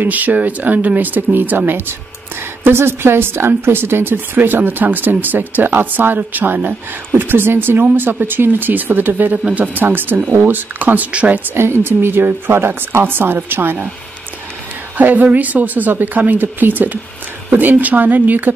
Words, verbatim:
to ensure its own domestic needs are met. This has placed unprecedented threat on the tungsten sector outside of China, which presents enormous opportunities for the development of tungsten ores, concentrates and intermediary products outside of China. However, resources are becoming depleted. Within China, new